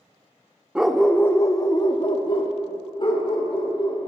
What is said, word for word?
(no speech)